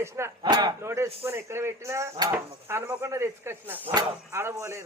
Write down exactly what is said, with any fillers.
నోటేసుకొని ఎక్కడ పెట్టినా హనుమకొండ తెచ్చుకొచ్చిన ఆడబోలేదు.